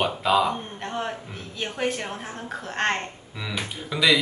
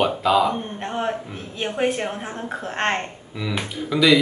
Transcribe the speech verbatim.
왔다. 음, 然后也会形容它很可爱。 음, 근데